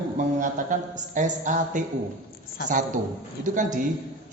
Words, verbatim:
mengatakan S A T U satu. Itu kan di